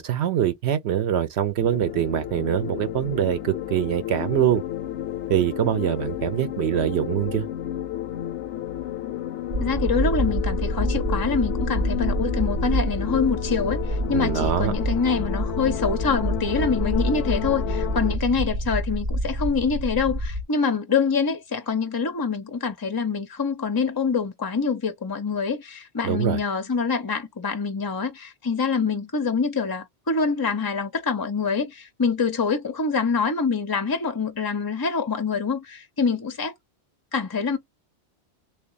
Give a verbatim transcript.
sáu người khác nữa, rồi xong cái vấn đề tiền bạc này nữa, một cái vấn đề cực kỳ nhạy cảm luôn, thì có bao giờ bạn cảm giác bị lợi dụng luôn chưa? Thật ra thì đôi lúc là mình cảm thấy khó chịu quá là mình cũng cảm thấy bảo là "Ôi, cái mối quan hệ này nó hơi một chiều ấy." Nhưng mà Ừm, chỉ có đó, những cái ngày mà nó hơi xấu trời một tí là mình mới nghĩ như thế thôi. Còn những cái ngày đẹp trời thì mình cũng sẽ không nghĩ như thế đâu. Nhưng mà đương nhiên ấy, sẽ có những cái lúc mà mình cũng cảm thấy là mình không có nên ôm đồm quá nhiều việc của mọi người ấy. Bạn đúng mình rồi, nhờ, xong đó là bạn của bạn mình nhờ ấy, thành ra là mình cứ giống như kiểu là cứ luôn làm hài lòng tất cả mọi người ấy. Mình từ chối cũng không dám nói mà mình làm hết mọi người làm hết hộ mọi người, đúng không? Thì mình cũng sẽ cảm thấy là